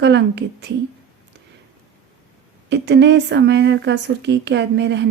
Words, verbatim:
कलंकित थी। इतने समय नरकासुर की कैद में रहने